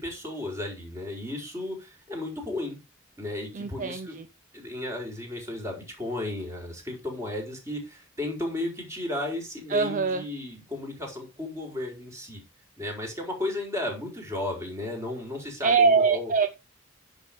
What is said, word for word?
pessoas ali, né, e isso é muito ruim, né, e que por isso Entendi. tem as invenções da Bitcoin, as criptomoedas que tentam meio que tirar esse meio Aham. de comunicação com o governo em si, né, mas que é uma coisa ainda muito jovem, né, não não se sabe ainda É, qual é.